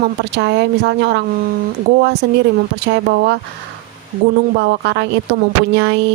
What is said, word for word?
mempercayai, misalnya orang Goa sendiri mempercayai bahwa Gunung Bawah Karang itu mempunyai